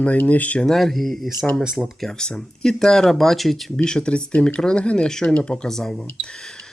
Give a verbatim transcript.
найнижчі енергії і саме слабке все. І Тера бачить більше тридцять мікрорентген, я щойно показав вам.